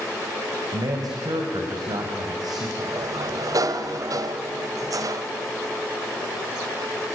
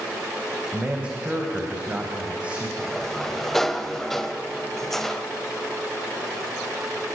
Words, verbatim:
The man's character does not have its secret.